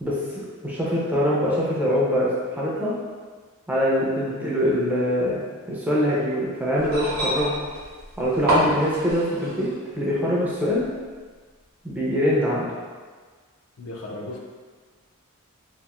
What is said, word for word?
بس مش شفرة الطيران بقى، شفرة العوم بقى حاططها على ال... ال... ال... السؤال اللي هجيبه، فالعيال متقدرش تخرجه. على طول عندي جهاز كده في البيت اللي بيخرج السؤال بيرن عنده. بيخرجوا.